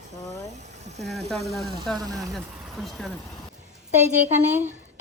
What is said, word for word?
তো এই যে এখানে